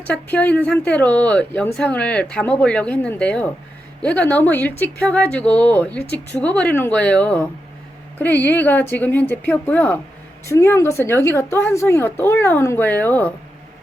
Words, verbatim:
활짝 피어 있는 상태로 영상을 담아 보려고 했는데요. 얘가 너무 일찍 펴가지고 일찍 죽어버리는 거예요. 그래 얘가 지금 현재 피었고요. 중요한 것은 여기가 또 한 송이가 또 올라오는 거예요.